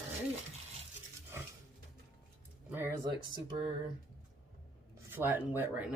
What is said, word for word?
Alright. My hair is like super flat and wet right now.